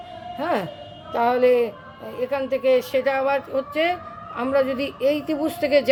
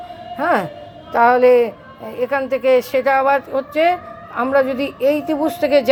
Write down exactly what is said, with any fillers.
হ্যাঁ, তাহলে এখান থেকে সেটা আবার হচ্ছে আমরা যদি এই ত্রিভুজ থেকে